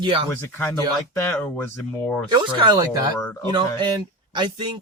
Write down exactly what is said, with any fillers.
Yeah. Was it kind of yeah. like that, or was it more? It was kind of like that, you okay. know. And I think